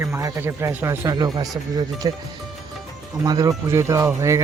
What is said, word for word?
মায়ের কাছে প্রায় শয়ে শয়ে লোক আসছে পুজো দিতে। আমাদেরও পুজো দেওয়া হয়ে গেছে।